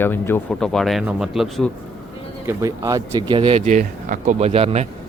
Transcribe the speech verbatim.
આવીને જો ફોટો પાડે એનો મતલબ શું કે ભાઈ આ જ જગ્યા છે જે આખો બજારને